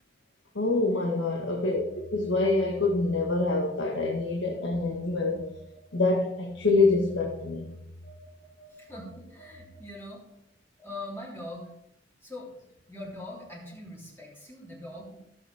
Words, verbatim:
Oh my god, okay. This is why I could never have a pet. I need an animal that actually respect me. you know, uh, my dog. So your dog actually respects you. The dog